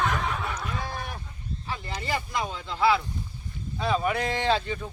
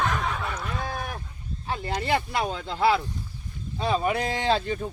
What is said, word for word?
આ લેણિયાત ના હોય તો સારું. અરે વડે આ જેઠું